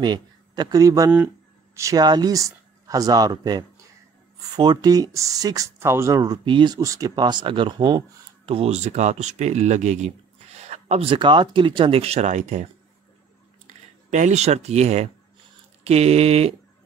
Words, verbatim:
में तकरीबन छियालीस हज़ार रुपये फोर्टी सिक्स थाउजेंड रुपीज़ उसके पास अगर हो तो वो ज़कात उस पर लगेगी। अब ज़कात के लिए चंद एक शराइत है। पहली शर्त यह है कि